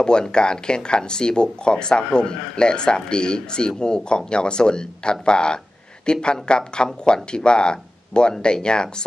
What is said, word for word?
กระบวนการแข่งขันซีบุกของสาวหนุ่มและสามดีสีหูของเยาวชนทันว่าติดพันกับคำขวัญที่ว่าบอนได้ยาก